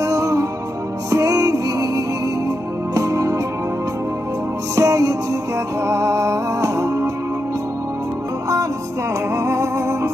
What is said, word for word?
Save me, say it together. You'll understand.